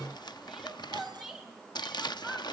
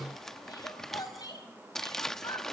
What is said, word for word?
(no speech)